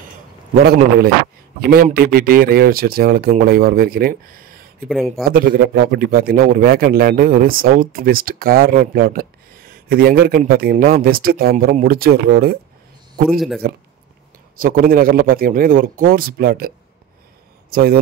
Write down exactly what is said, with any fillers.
வணக்கம் நண்பர்களே, இமயம் DBT real estate சேனலுக்கு உங்களை வரவேற்கிறேன். இப்போ நம்ம பார்த்துட்டு இருக்கிற ப்ராப்பர்ட்டி பார்த்தீங்கன்னா ஒரு வேக்கண்ட் லேண்டு, ஒரு சவுத் வெஸ்ட் கார்னர் பிளாட்டு. இது எங்கே இருக்குன்னு பார்த்தீங்கன்னா வெஸ்ட்டு தாம்பரம் முடிச்சூர் ரோடு குறிஞ்சி நகர். ஸோ குறிஞ்சி நகரில் பார்த்தீங்க அப்படின்னா இது ஒரு கோர்ஸ் பிளாட்டு. ஸோ இது